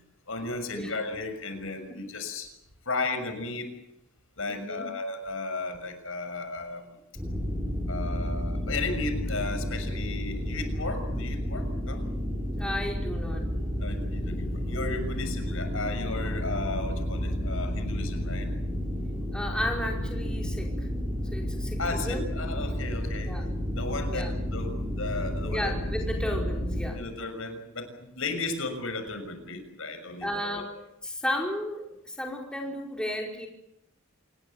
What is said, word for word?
onions and garlic, and then you just fry the meat like uh, Mm-hmm. uh, like uh, uh, any meat, uh, especially you eat pork. Do you eat pork? No, I do not. no, you don't eat pork. You're Buddhism, right? Uh, you're uh, what you call this? Uh, Hinduism, right? Uh, I'm actually Sikh, so it's Ah, Sikhism. Sikh. Uh, okay, okay. Yeah, The one that yeah, the the the one that yeah. With the turbans, yeah. the turban, but ladies don't wear the turban, right? Only the. Um, some some of them do. Rare